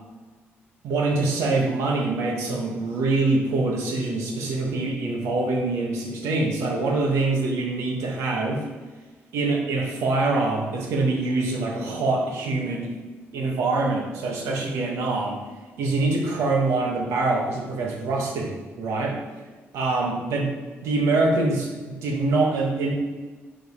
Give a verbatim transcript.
wanting to save money, made some really poor decisions, specifically involving the M sixteen. So one of the things that you need to have in a, in a firearm that's going to be used in like a hot, humid environment, so especially Vietnam, is you need to chrome line the barrel because it prevents rusting, right? Um, the, the Americans did not, it,